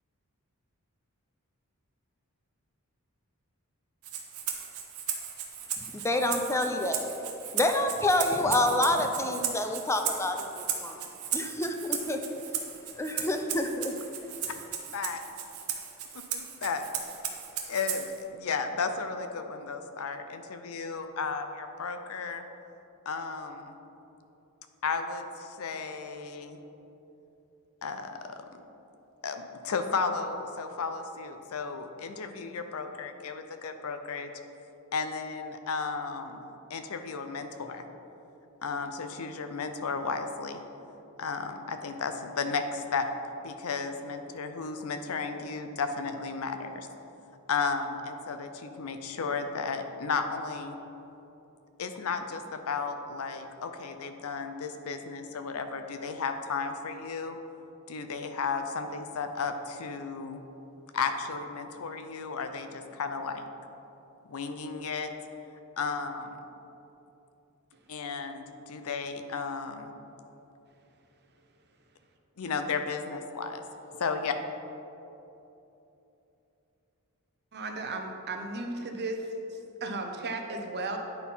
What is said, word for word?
They don't tell you that. They don't tell you a lot of things that we talk about in this room. Facts. Facts. Yeah, that's a really good one though, Star. Interview um, your broker. Um, I would say um, to follow, so follow suit. So interview your broker, give us a good brokerage, and then um, interview a mentor. Um, so choose your mentor wisely. Um, I think that's the next step, because mentor, who's mentoring you definitely matters. Um, and so that you can make sure that not only, it's not just about like, okay, they've done this business or whatever. Do they have time for you? Do they have something set up to actually mentor you? Or are they just kind of like winging it? Um, and do they, um, you know, their business wise? So yeah. I'm, I'm new to this um, chat as well.